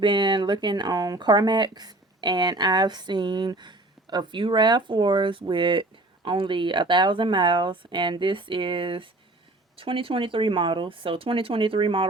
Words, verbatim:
been looking on CarMax, and I've seen a few RAV fours with only a thousand miles, and this is twenty twenty-three model. So twenty twenty-three model